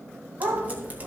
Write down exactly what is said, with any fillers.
(no speech)